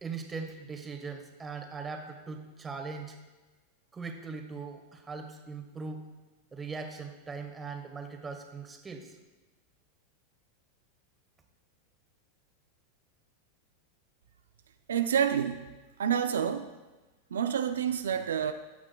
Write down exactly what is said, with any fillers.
instant decisions and adapt to challenge quickly to helps improve reaction time and multitasking skills. Exactly. And also, most of the things that uh,